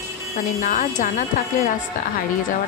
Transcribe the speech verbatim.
মানে না জানা থাকলে রাস্তা হারিয়ে যাওয়ার